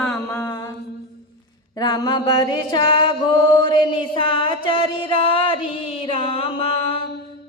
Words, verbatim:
रामा राम वर्षा घोर निशाचरी रारी रामा